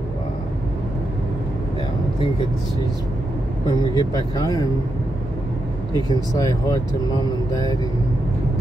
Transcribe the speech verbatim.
Uh, yeah, I think it's she's, when we get back home, he can say hi to Mum and Dad in